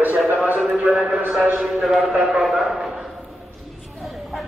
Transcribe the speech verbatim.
Siapa masuk tujuan yang terus di Jakarta Kota?